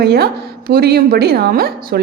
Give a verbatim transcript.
புரியும்படி நாம் சொல்லி